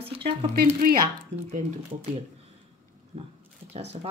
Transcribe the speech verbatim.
Zice apă mm. pentru ea, nu pentru copil. Na, făcea să facă